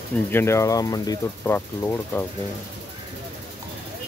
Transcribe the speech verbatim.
ਜੰਡਿਆਲਾ ਮੰਡੀ ਤੋਂ truck load ਕਰਦੇ ਆ।